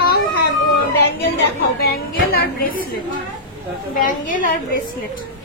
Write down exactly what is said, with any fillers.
Bangle দেখাও, bangle আর bracelet, bangle আর bracelet.